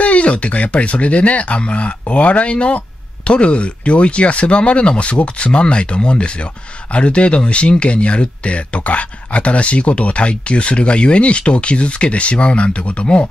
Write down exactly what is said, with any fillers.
以上っていうか、やっぱりそれでね、あんま、お笑いの取る領域が狭まるのもすごくつまんないと思うんですよ。ある程度無神経にやるってとか、新しいことを追求するがゆえに人を傷つけてしまうなんてことも